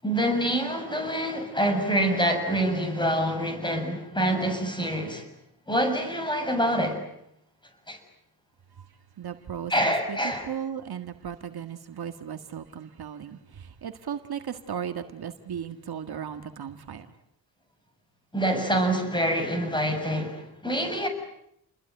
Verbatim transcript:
The Name of the Wind? I've heard that really well written fantasy series. What did you like about it? The prose was beautiful, and the protagonist's voice was so compelling. It felt like a story that was being told around the campfire. That sounds very inviting. Maybe